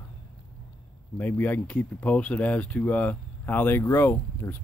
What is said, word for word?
maybe I can keep you posted as to uh, how they grow. There's